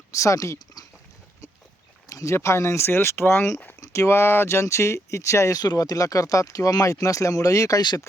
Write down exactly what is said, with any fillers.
साठी जे financial strong किंवा ज्यांची इच्छा आहे सुरुवातीला करतात किंवा माहीत नसल्यामुळेही काही शेतकरी